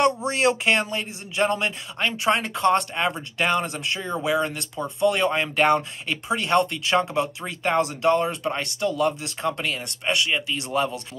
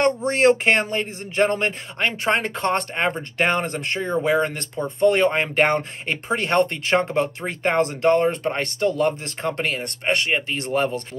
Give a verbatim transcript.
Ryokan, ladies and gentlemen. I'm trying to cost average down, as I'm sure you're aware. In this portfolio, I am down a pretty healthy chunk, about three thousand dollars, but I still love this company, and especially at these levels.